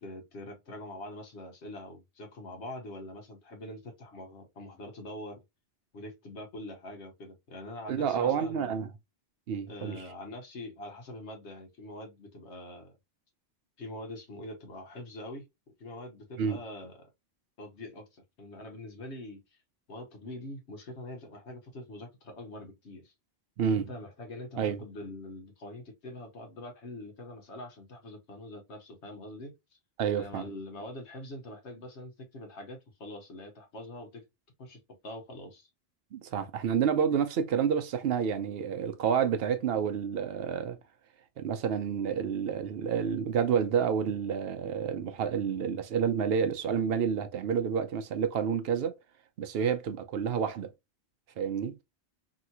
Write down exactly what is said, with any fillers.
ت- تر- تراجعوا مع بعض مثلا أسئلة أو تذاكروا مع بعض، ولا مثلا تحب إن أنت تفتح مح- محاضرات تدور وتكتب بقى كل حاجة وكده؟ يعني أنا عن لا نفسي هو مثلا، انا ايه قول لي. آه، عن نفسي على حسب المادة. يعني في مواد بتبقى، في مواد اسمه إيه ده بتبقى حفظ قوي، وفي مواد امم بتبقى تطبيق أكتر. أنا بالنسبة لي مواد التطبيق دي مشكلتها إن هي بتبقى محتاجة فترة مذاكرة أكبر بكتير. يعني امم أنت محتاج إن أنت ايوه. تاخد ال- القوانين تكتبها وتقعد بقى تحل كذا مسألة عشان تحفظ القانون ذات نفسه، فاهم قصدي؟ ايوه انما فاهم. المواد الحفظ انت محتاج بس انت تكتب الحاجات وخلاص، اللي هي تحفظها وتخش تحطها وخلاص. صح، احنا عندنا برضه نفس الكلام ده، بس احنا يعني القواعد بتاعتنا او ال- مثلا ال- ال- الجدول ده او ال- المح... ال- الاسئله الماليه، السؤال المالي اللي هتعمله دلوقتي مثلا لقانون كذا، بس هي بتبقى كلها واحده، فاهمني؟